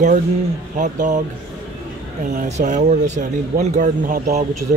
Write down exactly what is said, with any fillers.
Garden hot dog, and I, so I ordered this. I need one garden hot dog, which is